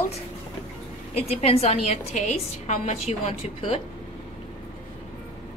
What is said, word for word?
It depends on your taste, how much you want to put.